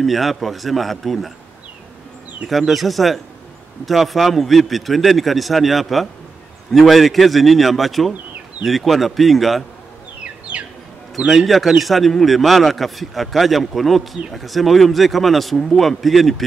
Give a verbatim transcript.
Mimi hapa wakasema hatuna. Nikamwambia sasa mtawafahamu vipi? Twendeni kanisani hapa niwaelekeze nini ambacho nilikuwa napinga. Tunaingia kanisani mule, mara akaja Mkonoki akasema huyo mzee kama nasumbua mpigeni.